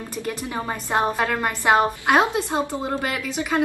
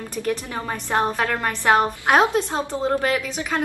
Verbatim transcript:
to get to know myself, better myself. I hope this helped a little bit. These are kind of